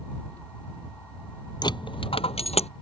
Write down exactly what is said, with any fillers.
(no speech)